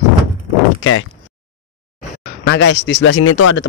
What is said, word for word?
Oke. Okay. Nah guys, di sebelah sini tuh ada